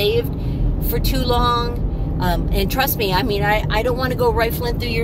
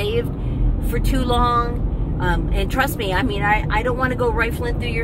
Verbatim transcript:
saved for too long. Um, and trust me, I mean, I, I don't want to go rifling through your